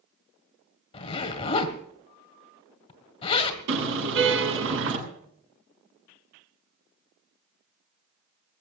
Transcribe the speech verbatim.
(no speech)